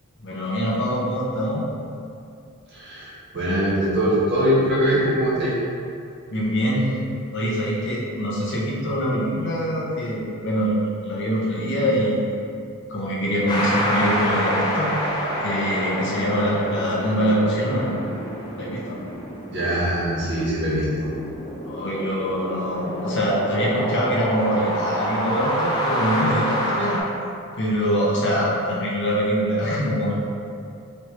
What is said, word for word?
Bueno, amigo, Pablo, ¿cómo estamos? Buenas, Cristóbal. ¿Todo bien por acá? ¿Y tú cómo estás? Bien, bien. Oye, ¿sabéis que no sé si has visto una película que, bueno, la vi el otro día y como que quería conversar contigo porque la he visto, eh, que se llama La, la tumba de las luciérnagas? ¿La has visto? Ya, sí, sí lo he visto. Hoy loco, no. O sea, había escuchado que era como real y toda la cuestión, pero nunca la he visto en realidad. Pero, o sea, terrible la película, muy buena.